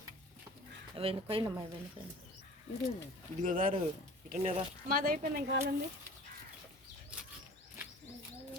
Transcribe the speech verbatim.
అవి వెళ్ళిపోయినమ్మా అవి వెళ్ళిపోయినా ఇదిగో దారు ఇటనేదా మాది అయిపోయింది కాలండి